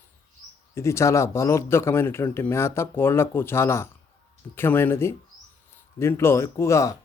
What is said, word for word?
ఇది చాలా బలోద్ధకమైనటువంటి మేత, కోళ్లకు చాలా ముఖ్యమైనది. దీంట్లో ఎక్కువగా